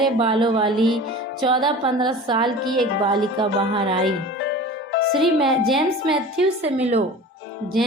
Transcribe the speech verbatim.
बालों वाली चौदह पंद्रह साल की एक बालिका बाहर आई। श्री जेम्स मैथ्यूज से मिलो।